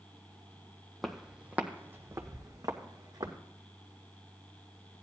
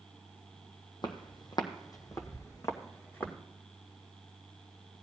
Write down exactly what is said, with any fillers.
(no speech)